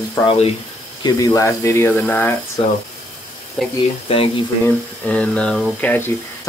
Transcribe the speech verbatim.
Probably could be last video of the night. So thank you, thank you for being, and uh, we'll catch you.